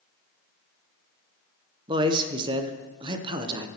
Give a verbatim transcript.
Oes, he said, I apologize.